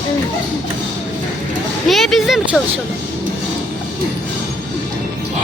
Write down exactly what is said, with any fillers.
Evet. Niye biz de mi çalışalım?